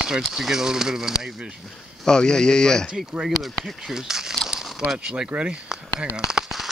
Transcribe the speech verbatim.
starts to get a little bit of a night vision. Oh yeah, yeah, yeah. I take regular pictures. Watch, like, ready? Hang on.